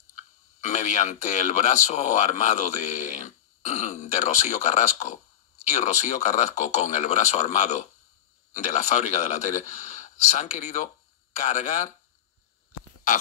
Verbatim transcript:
mediante el brazo armado de, de Rocío Carrasco, y Rocío Carrasco con el brazo armado de la fábrica de la tele, se han querido cargar